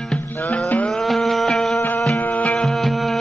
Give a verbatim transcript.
Uh...